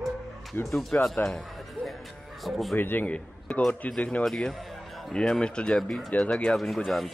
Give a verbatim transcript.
YouTube पे आता है, आपको भेजेंगे। एक और चीज़ देखने वाली है, ये है मिस्टर जैबी, जैसा कि आप इनको जानते हैं।